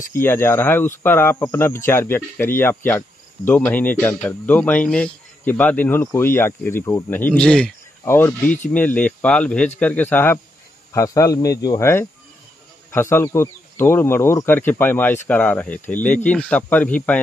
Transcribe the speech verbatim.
किया जा रहा है उस पर आप अपना विचार व्यक्त करिए। आप क्या दो महीने के अंतर दो महीने के बाद इन्होंने कोई रिपोर्ट नहीं दी और बीच में लेखपाल भेज करके साहब फसल में जो है फसल को तोड़ मड़ोड़ करके पैमाइश करा रहे थे, लेकिन तब पर भी